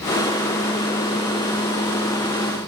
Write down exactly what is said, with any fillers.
(no speech)